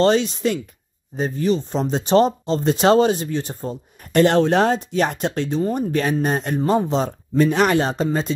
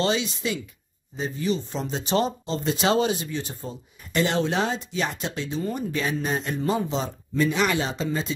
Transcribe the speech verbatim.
Boys think the view from the top of the tower is beautiful. الأولاد يعتقدون بأن المنظر من أعلى قمة